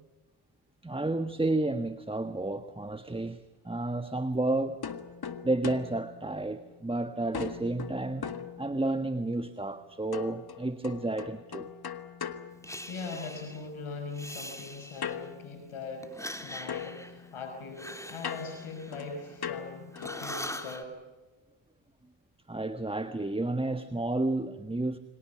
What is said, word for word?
I would say a mix of both, honestly. Uh, some work deadlines are tight, but at the same time, I'm learning new stuff, so it's exciting too. Yeah, that's good. Learning something help keep the mind active and a shift life from busy work. Uh, exactly. Even a small news